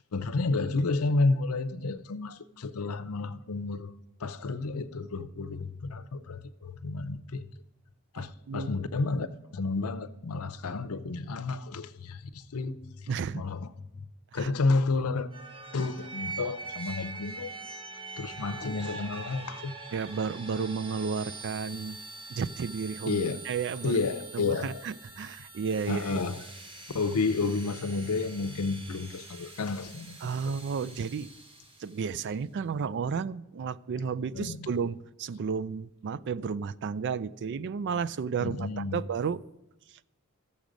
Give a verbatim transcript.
Sebenarnya enggak juga, saya main bola itu ya termasuk setelah malah umur pas kerja itu dua puluh berapa berarti dua puluhan lebih. Pas pas muda mah enggak seneng banget, malah sekarang udah punya anak, udah punya istri, malah kenceng tuh olahraga tuh, mentok sama naik gunung, terus mancing yang ketengah laut. Ya baru baru mengeluarkan jati diri hobi. Iya, kayak iya, iya. Iya, iya. Uh, hobi hobi masa muda yang mungkin belum tersalurkan. Oh, jadi biasanya kan orang-orang ngelakuin hobi itu sebelum sebelum maaf ya berumah tangga gitu. Ini malah sudah rumah tangga baru